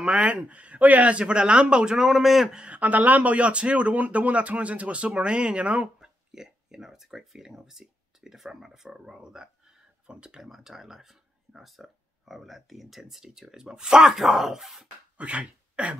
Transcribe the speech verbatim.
man. Oh yes, you for the Lambo, do you know what I mean? And the Lambo yacht too, the one, the one that turns into a submarine, you know? Yeah, you know, it's a great feeling, obviously, to be the front runner for a role that I've wanted to play my entire life. You know, so I will add the intensity to it as well. Fuck off! Okay, um,